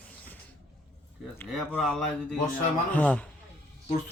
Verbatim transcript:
ঠিক আছে এরপর আল্লাহ যদি বর্ষায় মানুষ